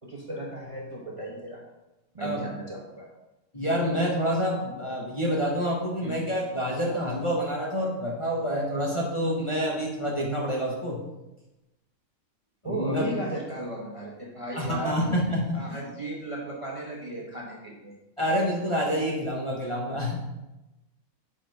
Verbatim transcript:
कुछ उस तरह का है तो बताइए ज़रा, मैं भी अब जानना चाहूँगा। यार मैं थोड़ा-सा अ, ये बता दूँ आपको कि हुँ, मैं हुँ। क्या गाजर का हलवा बनाना था और रखा हुआ है थोड़ा-सा तो मैं अभी थोड़ा देखना पड़ेगा उसको। ओह! मैं अभी गाजर का हलवा बना रहे थे, भाई हाँ। यार अ, जीभ लपलपाने लगी है खाने के लिए। अरे बिल्कुल आ जाइए खिलाऊँगा, खिलाऊँगा।